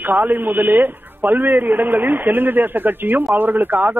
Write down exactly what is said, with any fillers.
காலை முதலே பல்வேறு இடங்களில் தெலுங்கு தேச கட்சியும் அவர்களுக்கு ஆதரவு